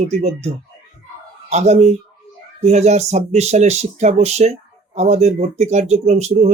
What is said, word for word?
প্রতিবদ্ধ। আগামী দুই হাজার ছাব্বিশ সালের শিক্ষাবর্ষে আমাদের ভর্তি কার্যক্রম শুরু